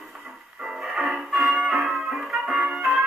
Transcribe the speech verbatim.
(no speech)